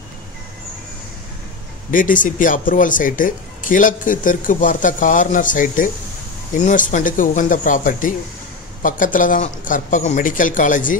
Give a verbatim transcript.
DTCP approval site, கிழக்கு தெற்கு பார்த்த கார்னர் சைட்டு, இன்வெஸ்ட்மெண்ட்டுக்கு உகந்த ப்ராப்பர்ட்டி. பக்கத்தில் தான் கற்பகம் மெடிக்கல் காலேஜ்.